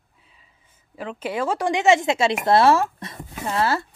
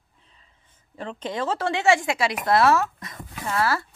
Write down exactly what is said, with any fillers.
이렇게, 요것도 네 가지 색깔 있어요. 자,